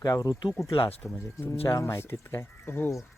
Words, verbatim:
का ऋतू कुठला असतो म्हणजे तुमच्या माहितीत काय? हो